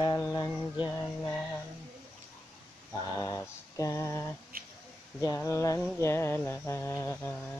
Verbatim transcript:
Jalan-jalan, pasca jalan-jalan.